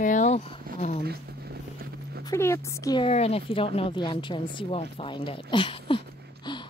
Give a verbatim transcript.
Um, pretty obscure, and if you don't know the entrance, you won't find it.